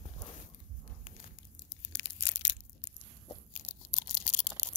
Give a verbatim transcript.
(no speech)